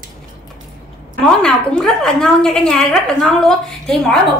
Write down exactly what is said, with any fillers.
Món nào cũng rất là ngon nha cả nhà, rất là ngon luôn. Thì mỗi một